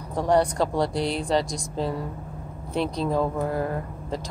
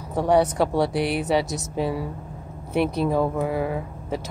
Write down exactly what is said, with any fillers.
The last couple of days, I've just been thinking over the